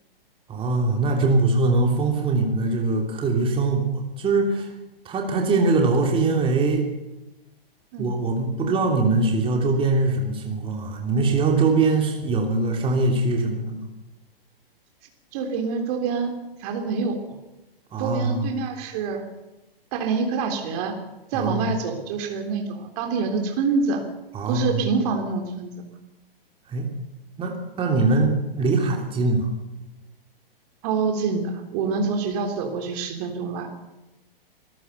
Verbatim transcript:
哦，那真不错，能丰富你们的这个课余生活。就是他他建这个楼是因为我嗯。我不知道你们学校周边是什么情况啊？你们学校周边是有那个商业区什么的吗？就是因为周边啥都没有，周边对啊面儿是大连医科大学，再往外啊走就是那种当地人的村子，都是啊！平房的那种村子。哎，那那你们离海近吗？超近的，我们从学校走过去十分钟吧。